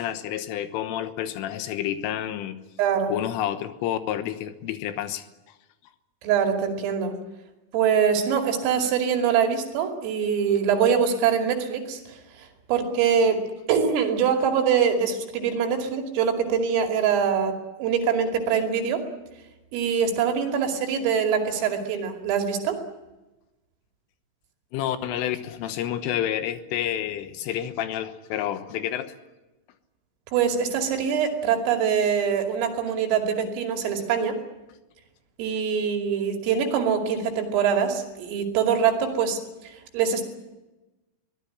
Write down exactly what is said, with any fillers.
la serie se ve cómo los personajes se gritan Claro, unos a otros por, por discre- discrepancia. claro, te entiendo. Pues no, esta serie no la he visto y la voy a buscar en Netflix porque yo acabo de, de suscribirme a Netflix. Yo lo que tenía era únicamente Prime Video y estaba viendo la serie de La que se avecina. ¿La has visto? No, no la he visto, no soy mucho de ver este, series españolas, pero ¿de qué trata? Pues esta serie trata de una comunidad de vecinos en España y tiene como quince temporadas y todo el rato pues les,